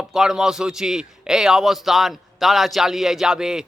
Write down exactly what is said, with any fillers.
কর্মসূচি এই অবস্থান তারা চালিয়ে যাবে।